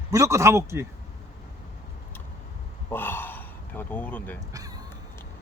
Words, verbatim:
무조건 다 먹기. 와, 배가 너무 부른데.